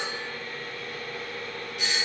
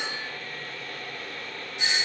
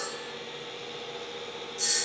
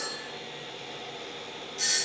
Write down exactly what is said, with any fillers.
(no speech)